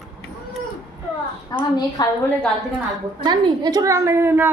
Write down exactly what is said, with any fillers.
আমার মেয়ে খাবে বলে গাল থেকে নাড়বো জানি এ ছোট রান্না